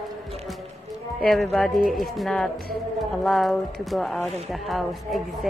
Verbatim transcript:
Everybody is not allowed to go out of the house except